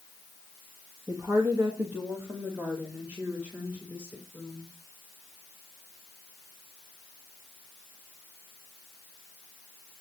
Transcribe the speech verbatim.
They parted at the door from the garden, and she returned to the sick room.